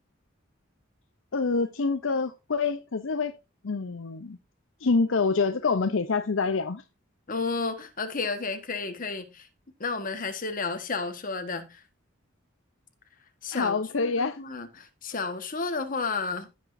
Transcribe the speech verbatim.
呃，听歌会，可是会，嗯，听歌，我觉得这个我们可以下次再聊。哦，OK OK，可以可以，那我们还是聊小说的。小好，可说以啊。的话，小说的话。